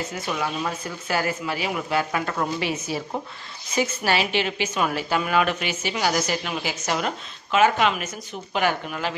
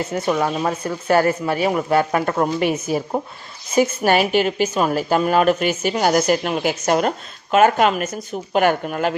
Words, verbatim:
சொல்லலாம். அந்த மாதிரி சில்க் சாரீஸ் மாதிரியே உங்களுக்கு வேர் பண்ணுறதுக்கு ரொம்ப ஈஸியாக இருக்கும். Six ninety rupees only. Tamil Nadu free shipping. அதை சேர்த்து உங்களுக்கு எக்ஸ்ட்ரா வரும். கலர் காம்பினேஷன் சூப்பராக இருக்குது. நல்லா